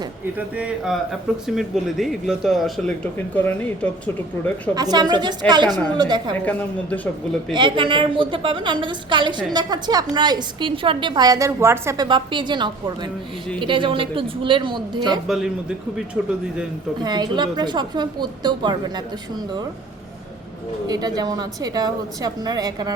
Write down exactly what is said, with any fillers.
এটাতে অ্যাপ্রক্সিমেট বলে দিই, এগুলো তো আসলে টোকেন করা নেই, টপ ছোট প্রোডাক্ট সবগুলো। আচ্ছা আমরা জাস্ট কালেকশনগুলো দেখাবো, একানার মধ্যে সবগুলো পেয়ে যাবেন, একানার মধ্যে পাবেন। আমরা জাস্ট কালেকশন দেখাচ্ছি, আপনারা স্ক্রিনশট দিয়ে ভাইয়াদের হোয়াটসঅ্যাপে বা পেজে নক করবেন। এটা যেমন একটু ঝুলের মধ্যে, চাপবালির মধ্যে খুবই ছোট ডিজাইন টপ, হ্যাঁ এগুলো আপনারা সব সময় পরতেও পারবেন, এত সুন্দর। এটা যেমন আছে, এটা হচ্ছে আপনার একানার